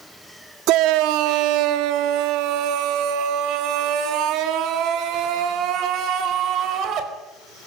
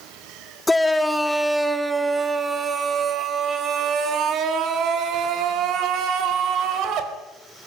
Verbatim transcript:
(no speech)